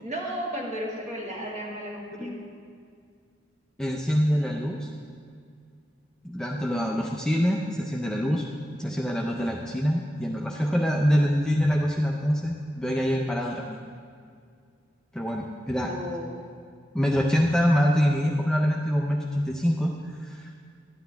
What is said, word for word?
No, cuando lo scrollaba era mala compañía. Enciende la luz, levanto lo, lo fusible, se enciende la luz, se enciende la luz de la cocina y en el reflejo de la, del línea de la cocina entonces veo que hay alguien parado atrás mío. Pero bueno, era Oh, metro ochenta, más alto que mi hijo, probablemente con un metro ochenta y cinco.